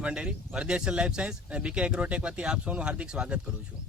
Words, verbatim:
Bhanderi, વર્ધેસર life science અને બીકે Agrotech વતી આપ સૌનું હાર્દિક સ્વાગત કરું છું.